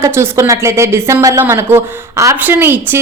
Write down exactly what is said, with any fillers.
చూసుకున్నట్లయితే డిసెంబర్లో మనకు ఆప్షన్ ఇచ్చి